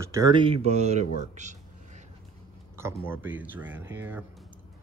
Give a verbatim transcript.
It's dirty, but it works. A couple more beads around here.